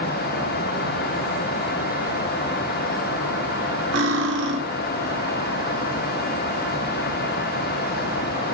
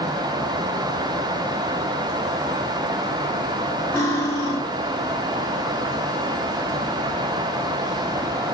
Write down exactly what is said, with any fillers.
(no speech)